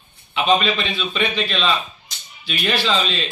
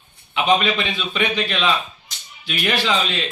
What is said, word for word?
आपापल्या परीने जो प्रयत्न केला, जे यश लावले